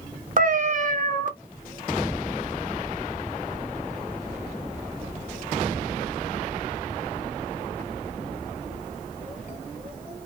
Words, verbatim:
(no speech)